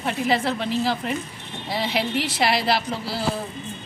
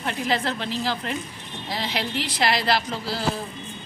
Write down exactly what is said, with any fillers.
Fertiliser बनेगा friend healthy. शायद आप लोग